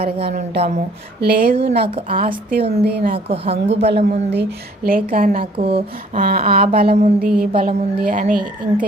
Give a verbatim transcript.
వారుగాను ఉంటాము. లేదు నాకు ఆస్తి ఉంది, నాకు హంగు బలం ఉంది, లేక నాకు ఆ బలం ఉంది, ఈ బలం ఉంది అని ఇంకా